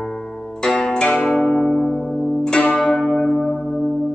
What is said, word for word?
(no speech)